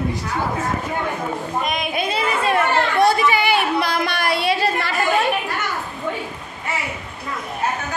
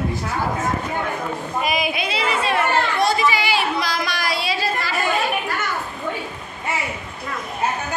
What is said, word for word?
এই এই যে বৌদিটা এই মা মা